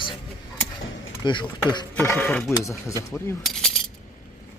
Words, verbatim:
Той, що, той, той, що фарбує, захворів.